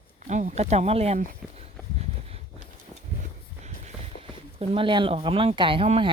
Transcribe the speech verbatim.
อ๋อกระเจ้ามาเรียนเพิ่นมาเรียนออกกำลังกายเฮามาหา